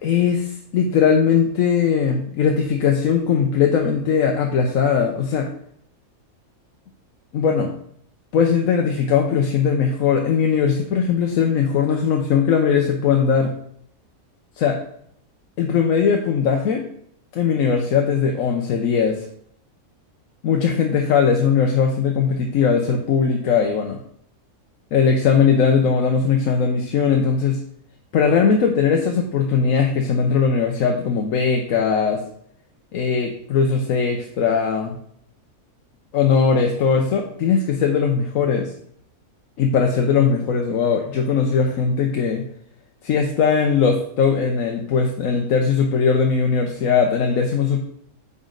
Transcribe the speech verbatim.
Es literalmente gratificación completamente a- aplazada. O sea, bueno, puedes sentirte gratificado, pero siempre el mejor. En mi universidad, por ejemplo, ser el mejor no es una opción que la mayoría se puedan dar. O sea, el promedio de puntaje en mi universidad es de once diez. Mucha gente jala, es una universidad bastante competitiva de ser pública y bueno, el examen literalmente tomamos un examen de admisión, entonces, para realmente obtener esas oportunidades que se dan dentro de la universidad, como becas, eh, cursos extra, honores, todo eso, tienes que ser de los mejores. Y para ser de los mejores, wow, yo he conocido a gente que sí está en los top, en el, pues, en el tercio superior de mi universidad, en el décimo superior